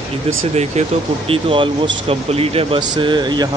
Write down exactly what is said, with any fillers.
इधर से देखें तो पुट्टी तो ऑलमोस्ट कंप्लीट है, बस यहाँ